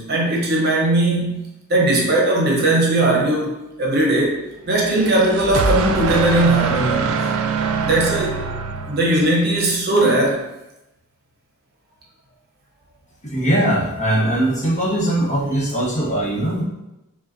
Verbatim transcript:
and it reminded me that despite of difference we argue every day, we are still capable of coming together in harmony. That's why the unity is so rare. Yeah, and, and the symbolism of is also, uh, you know,